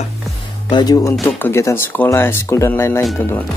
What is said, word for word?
baju untuk kegiatan sekolah, eskul dan lain-lain teman-teman.